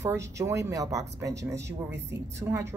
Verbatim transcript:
first join Mailbox Benjamins, you will receive two hundred